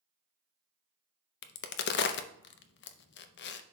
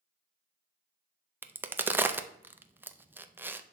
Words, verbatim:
(no speech)